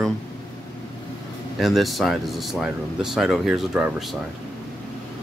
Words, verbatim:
room, and this side is the slide room. This side over here is the driver's side.